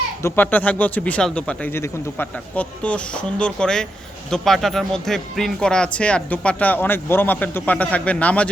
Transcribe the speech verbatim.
দোপাট্টা থাকবে হচ্ছে বিশাল দোপাট্টা। এই যে দেখুন দোপাট্টা কত সুন্দর করে দোপাট্টাটার মধ্যে প্রিন্ট করা আছে, আর দোপাট্টা অনেক বড় মাপের দোপাট্টা থাকবে, নামাজ